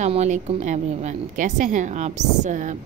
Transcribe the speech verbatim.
अस्सलामुअलैकुम एवरीवन, कैसे हैं आप सब।